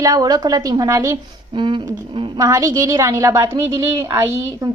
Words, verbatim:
तिला ओळखलं. ती म्हणाली, महाली गेली, राणीला बातमी दिली, आई